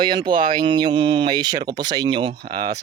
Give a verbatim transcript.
So yan po aking yung may share ko po sa inyo uh,